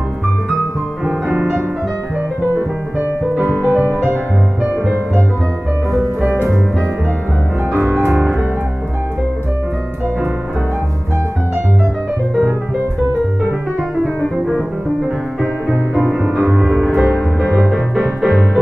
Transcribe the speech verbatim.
(no speech)